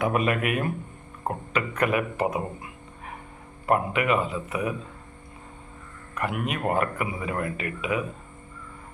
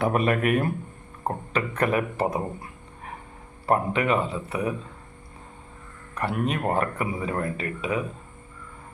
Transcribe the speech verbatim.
കൊട്ടവലകയും കൊട്ടുക്കലപ്പദവും. പണ്ട് കാലത്ത് കഞ്ഞി വാർക്കുന്നതിന് വേണ്ടിയിട്ട്